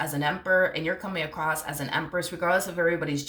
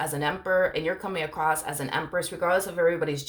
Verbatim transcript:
as an emperor and you're coming across as an empress, regardless of everybody's